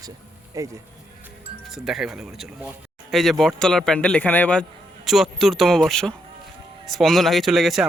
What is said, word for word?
এই যে দেখাই ভালো করে, চলো। এই যে বটতলার প্যান্ডেল, এখানে এবার চুয়াত্তরতম বর্ষ। স্পন্দন আগে চলে গেছে,